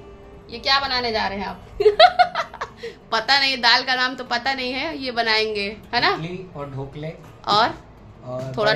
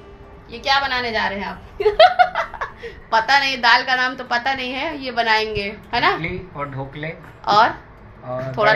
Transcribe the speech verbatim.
ये क्या बनाने जा रहे हैं आप? पता नहीं, दाल का नाम तो पता नहीं है। ये बनाएंगे है ना, इडली और ढोकले और, और थोड़ा